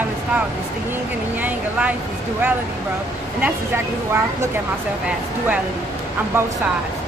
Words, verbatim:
It's the yin and the yang of life. It's duality, bro. And that's exactly who I look at myself as, duality. I'm both sides.